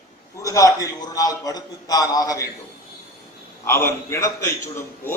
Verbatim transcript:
சுடுகாட்டில் ஒரு நாள் படுத்துத்தான் ஆக வேண்டும். அவன் பிணத்தை சுடும்